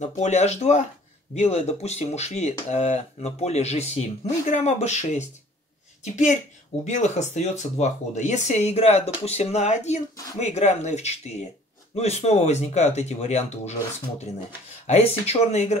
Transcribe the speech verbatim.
на поле эйч два, белые, допустим, ушли э, на поле же семь. Мы играем а бэ шесть. Теперь у белых остается два хода. Если я играю, допустим, на а один, мы играем на эф четыре. Ну и снова возникают эти варианты уже рассмотренные. А если черные игра...